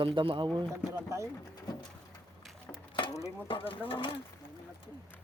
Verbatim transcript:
Damdama ako. Damdama tayo. Huli mo ito, damdama ma.